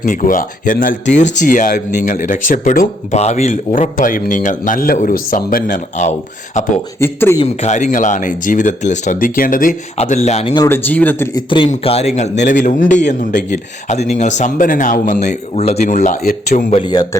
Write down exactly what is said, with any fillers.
ക്കുക. എന്നാൽ തീർച്ചയായും നിങ്ങൾ രക്ഷപ്പെടും. ഭാവിയിൽ ഉറപ്പായും നിങ്ങൾ നല്ല ഒരു സമ്പന്നർ ആവും. അപ്പോൾ ഇത്രയും കാര്യങ്ങളാണ് ജീവിതത്തിൽ ശ്രദ്ധിക്കേണ്ടത്. അതല്ല, നിങ്ങളുടെ ജീവിതത്തിൽ ഇത്രയും കാര്യങ്ങൾ നിലവിലുണ്ട് എന്നുണ്ടെങ്കിൽ അത് നിങ്ങൾ സമ്പന്നനാവുമെന്ന് ഉള്ളതിനുള്ള ഏറ്റവും വലിയ